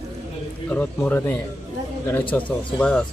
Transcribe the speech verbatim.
ಅರವತ್ತ್ಮೂರನೇ Ganeshotsav Shubha